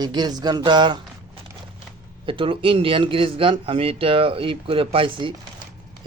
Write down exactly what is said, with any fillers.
এই গ্রিজ গানটা এটা হলো ইন্ডিয়ান গ্রিজ গান, আমি এটা ই করে পাইছি।